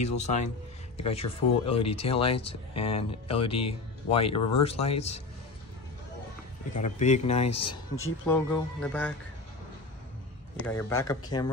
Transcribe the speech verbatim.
diesel sign. You got your full L E D taillights and L E D white reverse lights. You got a big, nice Jeep logo in the back. You got your backup camera.